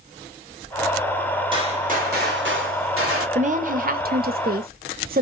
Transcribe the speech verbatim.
The man had half turned his face, so